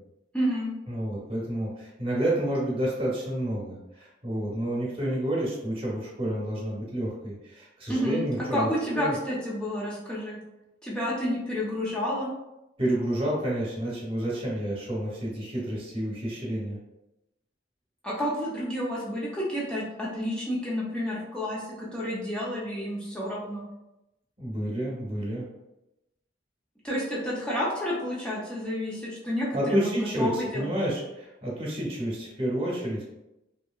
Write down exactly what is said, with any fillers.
Мгм. Ну вот, поэтому иногда это может быть достаточно много. Вот, но никто не говорит, что учеба в школе, она должна быть легкой. К Мгм. сожалению, А учеба как в у тебя, школе кстати, было, расскажи? Тебя это не перегружало? перегружал, конечно, иначе бы зачем я шел на все эти хитрости и ухищрения. А как вот другие у вас были какие-то от отличники, например, в классе, которые делали, им все равно? Были, были. То есть это от характера, получается, зависит, что От некоторые вот готовы усидчивости, делать? понимаешь? От усидчивости в первую очередь.